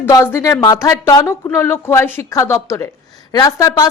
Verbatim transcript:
দশ দিনের মাথায় টনক নড়ল খোয়াই শিক্ষা দপ্তরের। রাস্তার পাশ